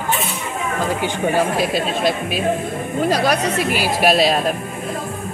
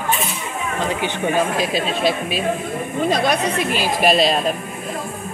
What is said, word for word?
Vamos aqui escolhendo o que, é que a gente vai comer. O negócio é o seguinte, galera.